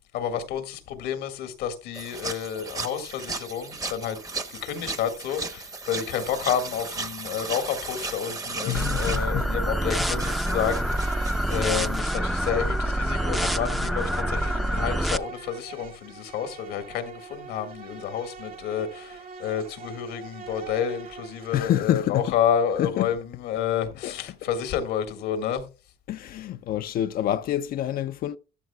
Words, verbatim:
Aber was bei uns das Problem ist, ist, dass die äh, Hausversicherung dann halt gekündigt hat, so, weil die keinen Bock haben auf einen äh, Raucherpuff da unten in äh, ihrem Objekt sozusagen. Äh, das ist natürlich sehr erhöhtes Risiko. Und dann waren die Leute tatsächlich ein halbes Jahr ohne Versicherung für dieses Haus, weil wir halt keine gefunden haben, die unser Haus mit äh, äh, zugehörigen Bordell inklusive äh, Raucherräumen äh, versichern wollte, so, ne? Oh shit, aber habt ihr jetzt wieder eine gefunden?